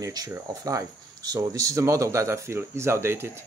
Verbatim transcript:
nature of life. So this is a model that I feel is outdated.